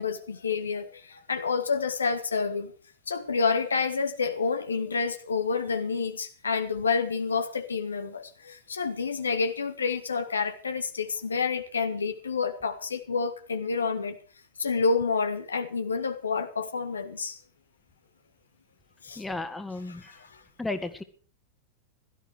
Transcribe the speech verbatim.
diverse behavior, and also the self-serving. So prioritizes their own interest over the needs and the well-being of the team members. So these negative traits or characteristics where it can lead to a toxic work environment, so low morale and even the poor performance. Yeah, um, right. Actually,